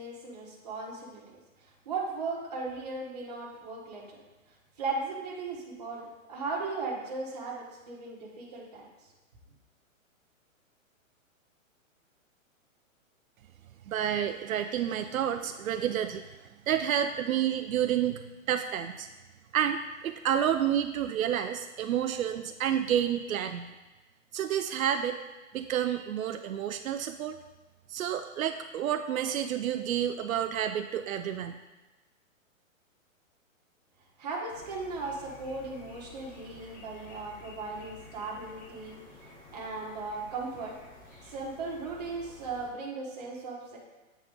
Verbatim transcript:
and responsibilities. What worked earlier may not work later. Flexibility is important. How do you adjust habits during difficult times? By writing my thoughts regularly. That helped me during tough times. And it allowed me to realize emotions and gain clarity. So this habit become more emotional support. So like what message would you give about habit to everyone? Habits can uh, support emotional healing by uh, providing stability and uh, comfort. Simple routines uh, bring a sense of